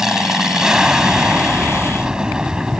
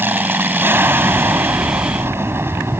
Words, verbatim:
(no speech)